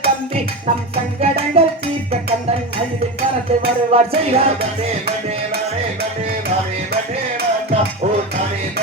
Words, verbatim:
தம்பி நம் சங்கடங்கள் தீர்க்க கந்தன் மயிலில் பறந்து வருவார் செய்வார்.